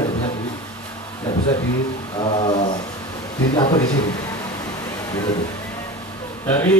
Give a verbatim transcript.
Tidak bisa di uh, di apa di sini. Gitu. Dari